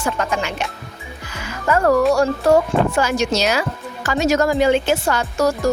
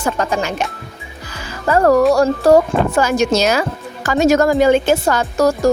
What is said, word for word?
serta tenaga. Lalu untuk selanjutnya, kami juga memiliki suatu